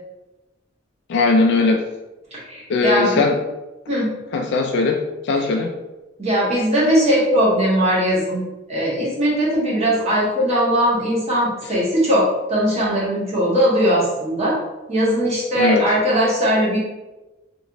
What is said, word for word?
Aynen öyle. Ee, Ya sen hı. ha, sen söyle. Sen söyle. Ya bizde de şey problemi var yazın. Ee, İzmir'de tabii biraz alkol alan insan sayısı çok. Danışanlarımın çoğu da alıyor aslında. Yazın işte Evet. arkadaşlarla bir